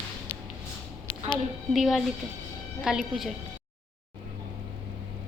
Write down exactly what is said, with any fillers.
দিওয়ালিতে, কালী পুজোয়।